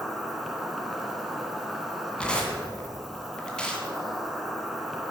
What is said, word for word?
(no speech)